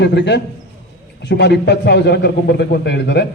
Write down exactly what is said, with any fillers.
ಸುಮಾರು ಇಪ್ಪತ್ತು ಸಾವಿರ ಜನ ಕರ್ಕೊಂಡ್ ಬರ್ಬೇಕು ಅಂತ ಹೇಳಿದ್ದಾರೆ.